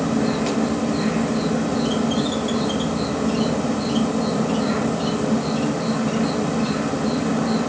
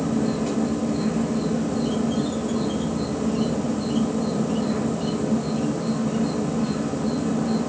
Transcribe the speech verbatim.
(no speech)